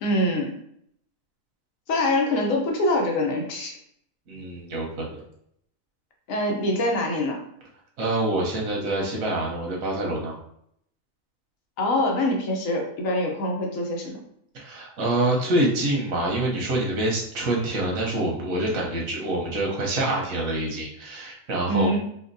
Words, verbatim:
嗯，芬兰人可能都不知道这个能吃。嗯，有可能。嗯，你在哪里呢？呃，我现在在西班牙呢，我在巴塞罗那。哦，那你平时一般有空会做些什么？呃，最近嘛，因为你说你那边春天了，但是我们我这感觉这我们这快夏天了已经，然后。嗯。